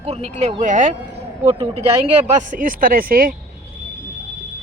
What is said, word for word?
निकले हुए हैं वो टूट जाएंगे। बस इस तरह से